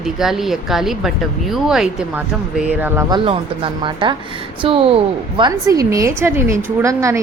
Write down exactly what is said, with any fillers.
దిగాలి ఎక్కాలి, but view అయితే మాత్రం వేరే లెవెల్లో ఉంటుందన్నమాట. సో వన్స్ ఈ నేచర్ని నేను చూడంగానే